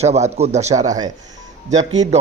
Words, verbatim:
आशावाद को दर्शा रहा है, जबकि